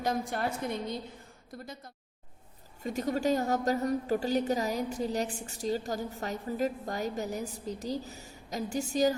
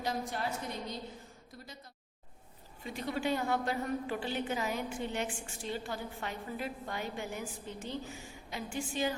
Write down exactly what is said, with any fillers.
हम चार्ज करेंगे तो बेटा फिर देखो बेटा यहाँ पर हम टोटल लेकर आए three lakh sixty eight thousand five hundred by balance PT and this year